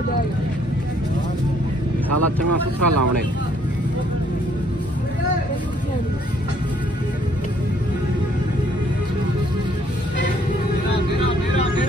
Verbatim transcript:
Salah cuma salah menit.